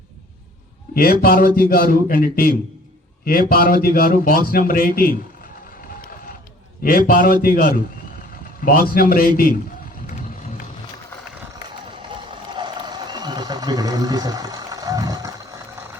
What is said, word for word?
ఏ పార్వతి గారు and team, ఏ పార్వతి గారు box number eighteen, ఏ పార్వతి గారు బాక్స్ నెంబర్ ఎయిటీన్.